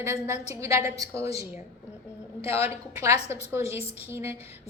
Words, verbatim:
da antiguidade da psicologia, um, um teórico clássico da psicologia, Skinner,